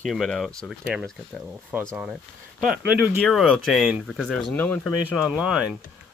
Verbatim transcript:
humid out, so the camera's got that little fuzz on it. But I'm going to do a gear oil change because there was no information online